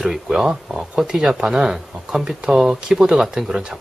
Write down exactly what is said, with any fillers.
들어있고요. 어, 쿼티자파는 어, 컴퓨터 키보드 같은 그런